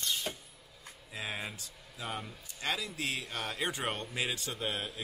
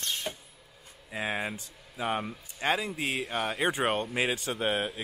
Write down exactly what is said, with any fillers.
And um, adding the uh, air drill made it so the